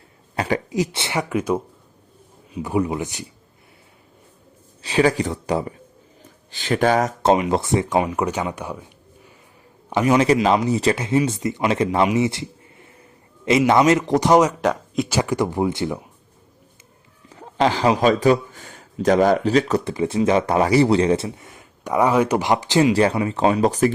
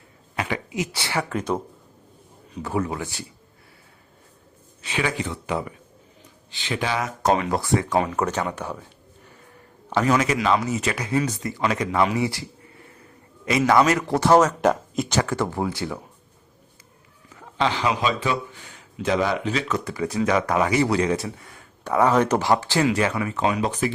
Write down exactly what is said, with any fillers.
একটা ইচ্ছাকৃত ভুল বলেছি, সেটা কি ধরতে হবে সেটা কমেন্ট বক্সে কমেন্ট করে জানাতে হবে। আমি অনেকের নাম নিয়েছি, একটা হিন্টস দিই, অনেকের নাম নিয়েছি, এই নামের কোথাও একটা ইচ্ছাকৃত ভুল ছিল। হয়তো যারা রিলেট করতে পেরেছেন, যারা তার আগেই বুঝে গেছেন, তারা হয়তো ভাবছেন যে এখন আমি কমেন্ট বক্সে